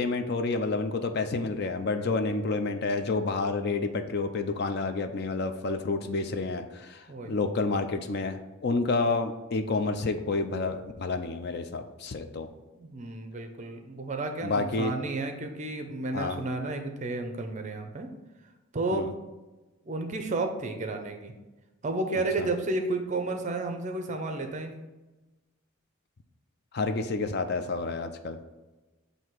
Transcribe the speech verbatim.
Payment हो रही है, मतलब इनको तो पैसे मिल रहे हैं, बट जो अनएम्प्लॉयमेंट है, जो बाहर रेडी पटरियों पे दुकान लगा के अपने मतलब फल फ्रूट्स बेच रहे हैं लोकल मार्केट्स में, उनका ई कॉमर्स से कोई भला भला नहीं है मेरे हिसाब से तो। हम्म, बिल्कुल बुहरा क्या बाकी नुकसान नहीं है, क्योंकि मैंने हाँ सुना है ना, एक थे अंकल मेरे यहाँ पे, तो उनकी शॉप थी किराने की। अब वो कह रहे कि अच्छा, जब से ये क्विक कॉमर्स आया हमसे कोई सामान लेता ही नहीं। हर किसी के साथ ऐसा हो रहा है आजकल।